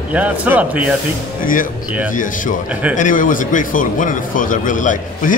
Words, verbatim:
Yeah, it's still up to you, I think. Yeah, yeah, yeah, sure. Anyway, it was a great photo. One of the photos I really liked. But